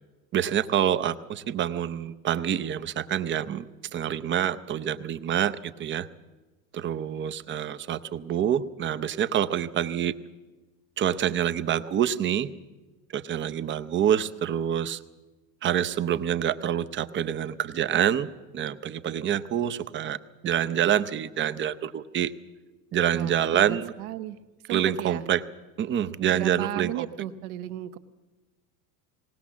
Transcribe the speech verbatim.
Biasanya kalau aku sih bangun pagi ya, misalkan jam setengah lima atau jam lima gitu ya, terus, eee, sholat subuh. Nah, biasanya kalau pagi-pagi cuacanya lagi bagus nih, cuacanya lagi bagus, terus hari sebelumnya nggak terlalu capek dengan kerjaan, nah pagi-paginya aku suka jalan-jalan sih, jalan-jalan dulu. Jadi Wah, jalan-jalan hebat sekali. keliling Sempet ya? komplek mhm, Berapa jalan-jalan keliling menit komplek. tuh keliling ko